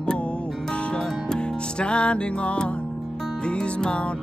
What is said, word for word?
motion, standing on these mountains.